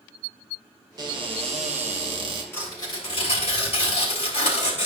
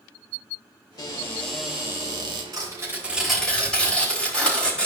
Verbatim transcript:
(no speech)